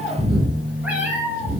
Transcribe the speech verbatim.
(no speech)